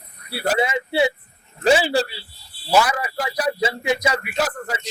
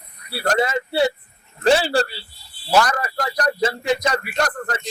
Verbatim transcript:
की घड्याळ तेच वेळ नवीन महाराष्ट्राच्या जनतेच्या विकासासाठी